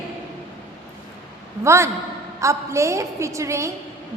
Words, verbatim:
one. A play featuring